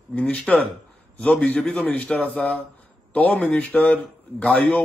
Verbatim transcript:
minister जो बीजेपीचो minister आसा तो मिनिस्टर गायो